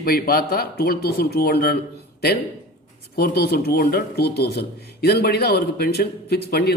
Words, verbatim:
போய் பார்த்தா twelve thousand two hundred ten four thousand two hundred two thousand இதன்படி தான் அவருக்கு பென்ஷன் ஃபிக்ஸ் பண்ணி